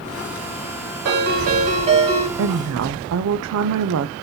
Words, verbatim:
Anyhow, I will try my luck